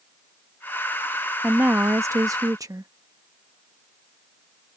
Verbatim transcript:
And now as to his future.